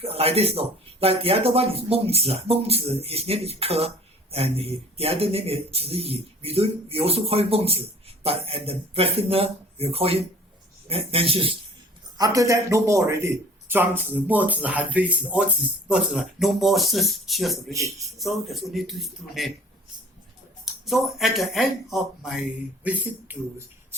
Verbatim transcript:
like this, no. Like the other one is 孟子. Meng Zi, his name is Ke, and he, the other name is Ziyi. We don't. We also call him Meng Zi, but and the Westerner will call him Mencius. After that, no more already. Zhuangzi, Mozi, Han Feizi, all these words, no more Shi's already. So there's only these two names. So at the end of my visit to